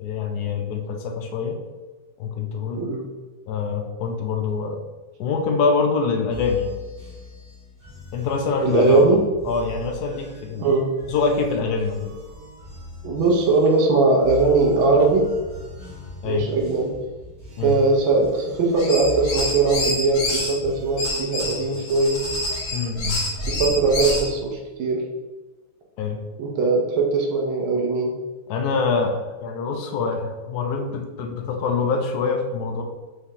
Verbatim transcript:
يعني بالفلسفة شوية ممكن تقول. آه كنت برضو، وممكن بقى برضو للأغاني. انت مثلا الأغاني؟ اه يعني مثلا ليك في مم. ذوقك ايه في الأغاني مثلا؟ بص أنا بسمع أغاني عربي مش ايوه. أجنبي. مم. آه، سا- في فترة قعدت أسمع فيها عمرو دياب، في فترة سمعت فيها قديم شوية، مم. في فترة راب بس مش كتير. حلو. أنت بتحب تسمع إيه أو لمين؟ انا يعني بص، هو مريت بت- بت- بتقلبات شوية في الموضوع.